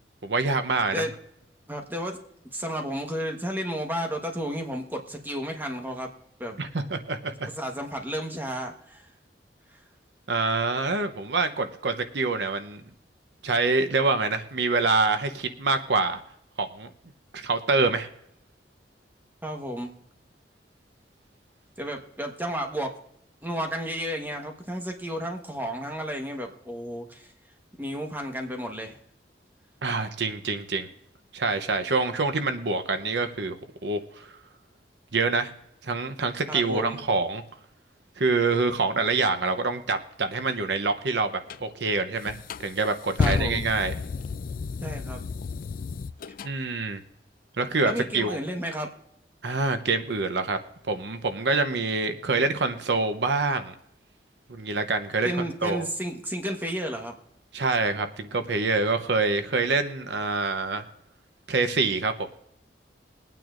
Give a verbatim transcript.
ผมว่ายากมากแต่นะครับแต่ว่าสำหรับผมคือถ้าเล่นโมบ้าโดตาทูนี่ผมกดสกิลไม่ทันเขาครับแบบประสาทสัมผัสเริ่มช้าอ่าผมว่ากดกดสกิลเนี่ยมันใช้เรียกว่าไงนะมีเวลาให้คิดมากกว่าของเคาน์เตอร์ไหมครับผมจะแบบแบบจังหวะบวกนัวกันเยอะๆอย่างเงี้ยครับทั้งสกิลทั้งของทั้งอะไรเงี้ยแบบโอ้นิ้วพันกันไปหมดเลยอ่าจริงจริงจริงใช่ใช่ช่วงช่วงที่มันบวกกันนี่ก็คือโหเยอะนะทั้งทั้งสกิลครับผมทั้งของคือคือของแต่ละอย่างอะเราก็ต้องจัดจัดให้มันอยู่ในล็อกที่เราแบบโอเคก่อนใช่ไหมถึงจะแบบกดใช้ได้ครับผมง่ายใช่ครับๆอืมแล้วคือแบแล้วบสกิล มีเกมอื่นเล่นไหมครับอ่าเกมอื่นแล้วครับผมผมก็จะมีเคยเล่นคอนโซลบ้างอย่างนี้ละกันเคยเล่เป็นนคอนโซลเป็นซิงซิงเกิลเพลเยอร์เหรอครับใช่ครับซิงเกิลเพลเยอร์ก็เคยเคยเล่นอ่าเพลย์สี่ครับผม